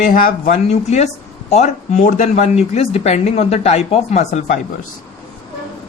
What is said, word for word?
may have one nucleus or more than one nucleus depending on the type of muscle fibers.